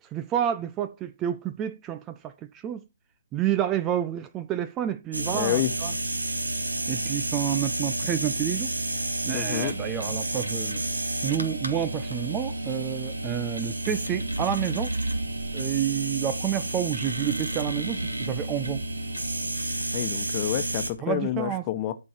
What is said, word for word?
Parce que des fois, des fois, tu es, occupé, tu es en train de faire quelque chose. Lui, il arrive à ouvrir ton téléphone et puis voilà. Eh oui. Et puis ils sont maintenant très intelligents. Euh, D'ailleurs, à la preuve, nous, moi personnellement, euh, euh, le P C à la maison, euh, la première fois où j'ai vu le P C à la maison, j'avais onze ans. Oui, donc euh, ouais, c'est à peu près le même âge pour moi.